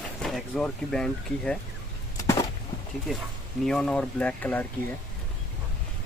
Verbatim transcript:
एक्सोर की बैंड की है, ठीक है, नियॉन और ब्लैक कलर की है।